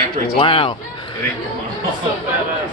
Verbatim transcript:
Wow. It ain't going on. So badass.